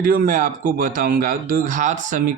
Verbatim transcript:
video में आपको बताऊंगा द्विघात समीकरण